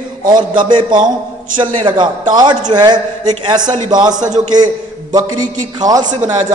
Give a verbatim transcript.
और दबे पांव चलने लगा। टाट जो है एक ऐसा लिबास है जो कि बकरी की खाल से बनाया